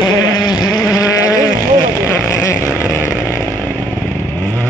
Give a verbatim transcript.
(no speech)